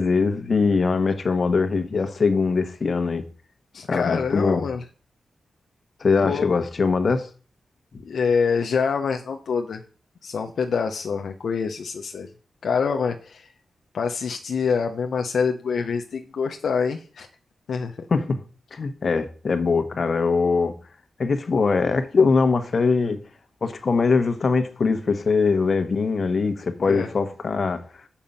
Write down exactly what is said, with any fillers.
vezes e How I Met Your Mother revi a segunda esse ano aí. Cara, muito Caramba, bom. mano. Você já chegou a Pô, assistir uma dessas? é, já, mas não toda. Só um pedaço, só. Reconheço essa série. Caramba, mas pra assistir a mesma série duas vezes tem que gostar, hein? É, é boa, cara. Eu... É que, tipo, é aquilo, né? Uma série. Gosto de comédia justamente por isso, por ser levinho ali, que você pode É, só ficar.